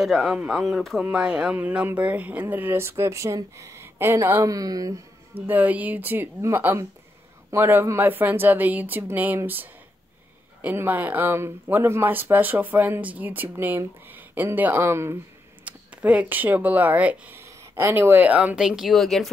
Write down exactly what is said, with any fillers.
Um, I'm gonna put my um number in the description, and um the YouTube um one of my friends' other YouTube names in my um one of my special friends' YouTube name in the um picture below. Alright. Anyway, um thank you again for